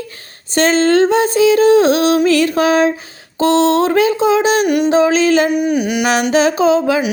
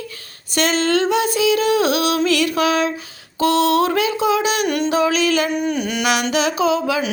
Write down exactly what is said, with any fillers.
செல்வ சிறுமீர்கள் கூர்வேல் கொடுந்தொழிலன் அந்த கோபன்